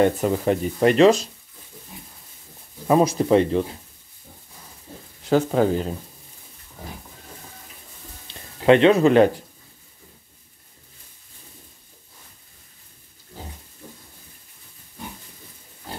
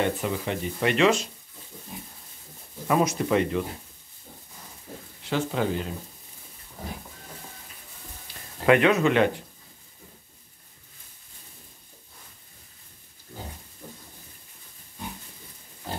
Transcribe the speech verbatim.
выходить. Пойдешь? А может и пойдет. Сейчас проверим. Пойдешь гулять?